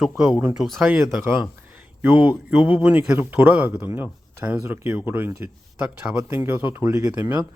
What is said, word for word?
왼쪽과 오른쪽 사이에다가 요, 요 부분이 계속 돌아가거든요. 자연스럽게 요거를 이제 딱 잡아 당겨서 돌리게 되면